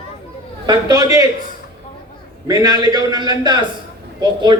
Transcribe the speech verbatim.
Pagtogits, may naligaw ng landas, Coco